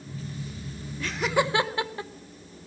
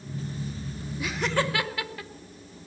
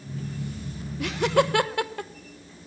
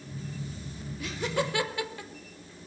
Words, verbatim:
(no speech)